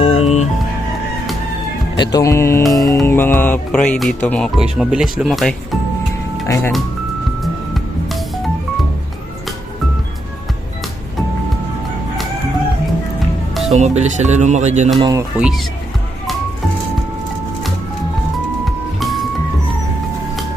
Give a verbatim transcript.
Itong mga fry dito mga kuys, mabilis lumaki. Ayan. So mabilis sila lumaki dyan ng mga kuys.